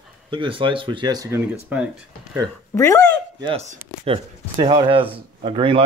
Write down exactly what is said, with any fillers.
Look at this light switch. Yes, you're going to get spanked. Here. Really? Yes. Here. See how it has a green light?